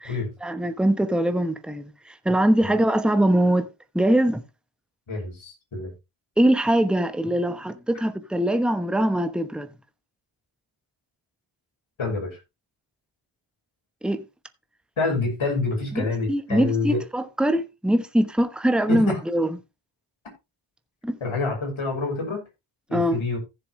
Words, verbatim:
قولي. لا انا كنت طالبة مجتهدة. يلا عندي حاجة بقى صعبة موت. جاهز؟ جاهز بالله. ايه الحاجة اللي لو حطيتها في التلاجة عمرها ما هتبرد؟ تلج يا باشا. ايه؟ تلج التلج مفيش كلام نفسي نفسي التلج. تفكر نفسي تفكر قبل ما تجاوب. الحاجة اللي حطيتها في التلاجة عمرها ما تبرد. اه الفريو.